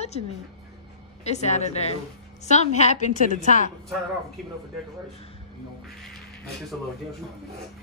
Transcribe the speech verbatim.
touching it. It's out of there. Something happened to the top. Turn it off and keep it up for decoration. You know, make this a little different.